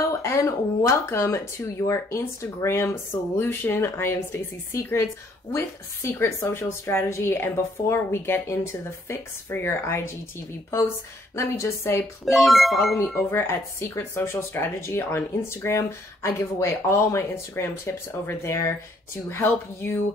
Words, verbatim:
Hello and welcome to your Instagram solution. I am Stacy Secrets with Secret Social Strategy, and before we get into the fix for your I G T V posts, let me just say please follow me over at Secret Social Strategy on Instagram. I give away all my Instagram tips over there to help you